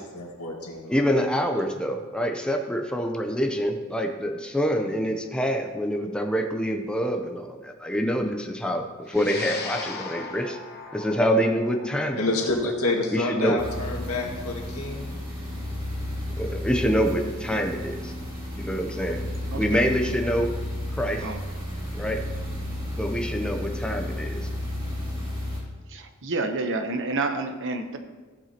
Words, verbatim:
Even the hours, though, right? Separate from religion, like the sun in its path when it was directly above and all that. Like, you know, this is how, before they had watches on their wrists, this is how they knew what time. And the script like say the sun now turn back for the king. We should know what time it is. You know what I'm saying? Okay. We mainly should know Christ, right? But we should know what time it is. Yeah, yeah, yeah. And and I and